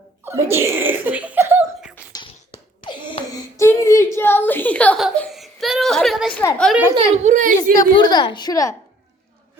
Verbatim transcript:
Geri zekalı ya. Arkadaşlar bakın buraya işte burada şura.